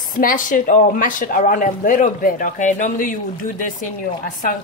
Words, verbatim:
smash it or mash it around a little bit. Okay, normally you would do this in your asang